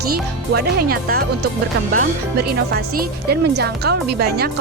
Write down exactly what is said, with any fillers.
memiliki wadah yang nyata untuk berkembang, berinovasi, dan menjangkau lebih banyak